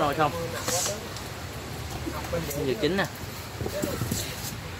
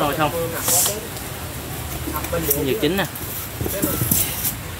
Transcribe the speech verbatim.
Rồi không? Giờ chín nè.